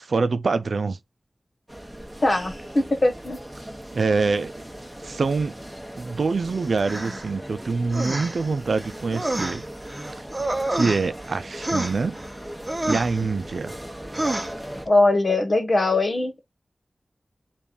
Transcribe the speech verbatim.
fora do padrão. Tá. É, são dois lugares assim que eu tenho muita vontade de conhecer, que é a China e a Índia. Olha, legal, hein?